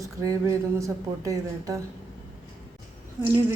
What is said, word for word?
Subscribe ചെയ്തൊന്ന് support ചെയ്തേട്ടാ. ഇനി